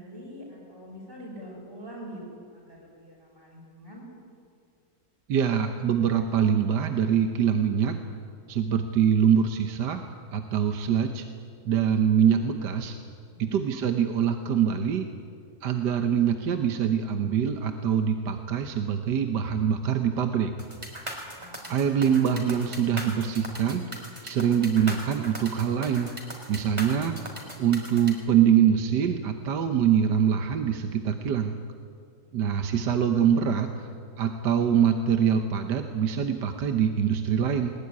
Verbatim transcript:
atau misal didaur ulang gitu agar lebih ramah lingkungan? Ya, beberapa limbah dari kilang minyak seperti lumpur sisa atau sludge dan minyak bekas itu bisa diolah kembali agar minyaknya bisa diambil atau dipakai sebagai bahan bakar di pabrik. Air limbah yang sudah dibersihkan sering digunakan untuk hal lain, misalnya untuk pendingin mesin atau menyiram lahan di sekitar kilang. Nah, sisa logam berat atau material padat bisa dipakai di industri lain